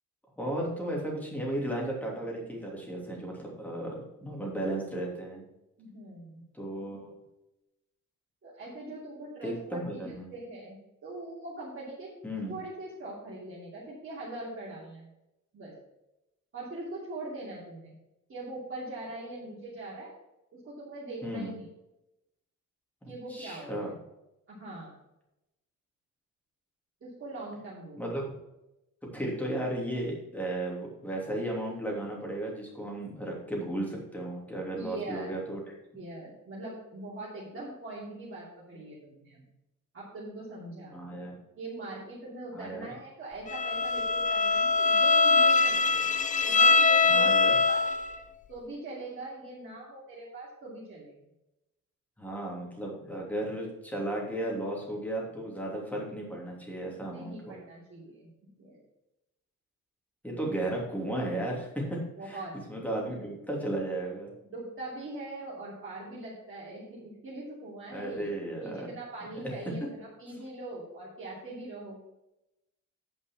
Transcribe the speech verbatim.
और तो ऐसा कुछ नहीं है, वही रिलायंस और टाटा वगैरह के ही ज़्यादा शेयर्स हैं जो मतलब नॉर्मल बैलेंस्ड रहते हैं। हम्म। तो तो ऐसे जो तुमको देखता हूँ ट्रस्टवर्दी इधर में। लगते हैं, तो वो कंपनी के हम्म। थोड़े से स्टॉक खरीद लेने का, सिर्फ ये हजार रुपया डालना है बस। और फिर उसको छोड़ देना है तुमने, कि अब वो ऊपर जा रहा है या नीचे जा रहा है, उसको तुमने देखना ही हम्म। नहीं कि वो क्या हो अच्छा। रहा है। हाँ, उसको लॉन्ग टर्म बोलते हैं। मतलब तो फिर तो यार ये अ, वो- वैसा ही अमाउंट लगाना पड़ेगा जिसको हम रख के भूल सकते हो, कि अगर लॉस भी हो यस, गया तो टेंशन। यस, मतलब बहुत एकदम पॉइंट की बात पकड़ी है तुमने। अब अब तुमको समझा हाँ यार। कि मार्केट में हाँ उतरना यार। है तो ऐसा पैसा लेके उतरना है जो तुम भूल सकते हो। कि भाई ये हो हाँ यार। मेरे पास तो भी चलेगा, ये ना हो मेरे पास तो भी चलेगा। हाँ मतलब अगर चला गया, लॉस हो गया तो ज्यादा फर्क नहीं पड़ना चाहिए ऐसा नहीं अमाउंट हो। पड़ना चाहिए। Yes, ये तो गहरा कुआं है यार। बहुत। इसमें तो आदमी डूबता चला जाएगा। डूबता भी है और पार भी लगता है। इसके लिए तो कुआं है अरे ही, कि यार। जितना पानी चाहिए उतना पी भी लो और प्यासे भी रहो।